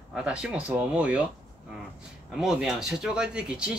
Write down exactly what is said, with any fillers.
私もそう思うよ。うん、もうね、あの社長が出てきて、陳